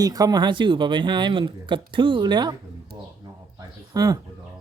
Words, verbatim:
เข้ามาหาชื่อไปให้มันกระทื่อแล้ว